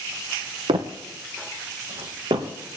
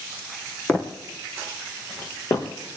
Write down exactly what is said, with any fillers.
(no speech)